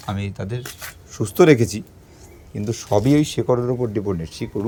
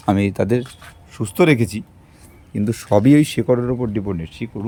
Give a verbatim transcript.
আমি তাদের সুস্থ রেখেছি, কিন্তু সবই ওই শেকড়ের ওপর ডিপেন্ডেন্ট। শিকড়